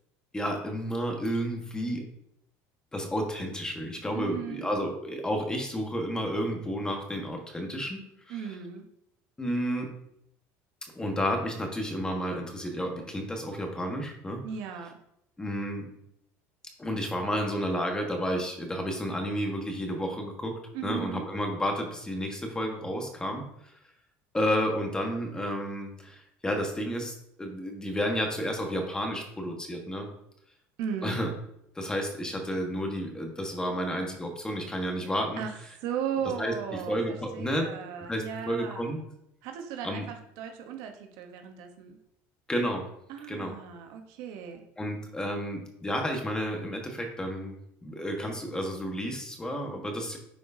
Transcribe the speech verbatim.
Ja, immer irgendwie das Authentische. Ich glaube, Mhm. also, auch ich suche immer irgendwo nach den Authentischen. Mhm. Hm, und da hat mich natürlich immer mal interessiert, ja, wie klingt das auf Japanisch, ne? Ja. Hm, und ich war mal in so 'ner Lage, da war ich da habe ich so 'n Anime wirklich jede Woche geguckt, ne, und Mhm. habe immer gewartet, bis die nächste Folge rauskam. Äh, und dann, ähm ja, das Ding ist, äh, die werden ja zuerst auf Japanisch produziert, ne? Mhm. Das heißt, ich hatte nur die äh, das war meine einzige Option. Ich kann ja nicht warten. Ach Das heißt, die so, Folge ko ne? Das verstehe. heißt, die Folge Ja. kommt Hattest du dann am einfach deutsche Untertitel währenddessen? Genau, genau. Ah, okay. Und, ähm, ja, ich meine, im Endeffekt, dann, äh, kannst du also, du liest zwar, aber das